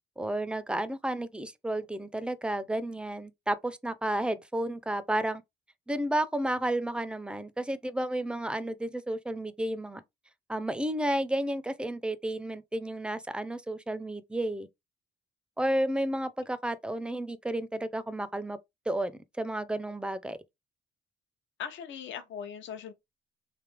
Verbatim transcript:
or nag-aano ka, nag-i-scroll din talaga, ganyan. Tapos naka-headphone ka, parang dun ba kumakalma ka naman? Kasi 'di ba may mga ano din sa social media, yung mga, ah, maingay, ganyan. Kasi entertainment din yung nasa ano, social media, eh. Or may mga pagkakataon na hindi ka rin talaga kumakalma doon sa mga gano'ng bagay? Actually ako yung social